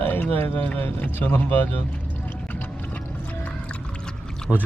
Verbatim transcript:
아이고 아이고 아이고 저놈 봐 좀.